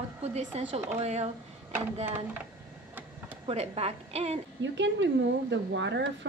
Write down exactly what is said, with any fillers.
put the essential oil and then put it back in. You can remove the water from